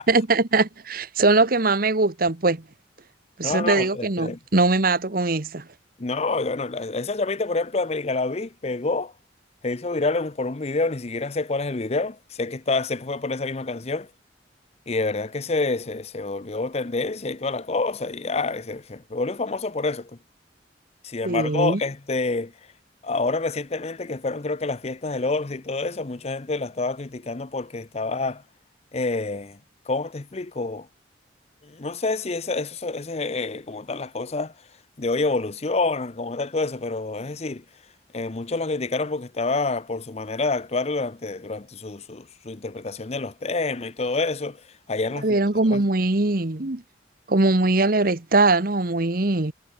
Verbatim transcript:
Son los que más me gustan, pues. Por No, eso te no, digo que no, este, no me mato con esa. no, yo no, la- esa chamita, por ejemplo, de América la vi, pegó, se hizo viral en- por un video, ni siquiera sé cuál es el video, sé que está, se fue por esa misma canción, y de verdad que se, se, se volvió tendencia y toda la cosa, y ya, y se, se volvió famoso por eso, pues. Sin embargo, Sí. este, ahora recientemente que fueron creo que las fiestas del Orce y todo eso, mucha gente la estaba criticando porque estaba, eh, ¿cómo te explico? No sé si esa- eso, eso, ese, eh, como tal las cosas de hoy evolucionan, como tal todo eso, pero es decir, eh, muchos lo criticaron porque estaba por su manera de actuar durante, durante su, su, su interpretación de los temas y todo eso, allá en la La vieron fiesta. como muy, como muy alebrestada, ¿no? Muy.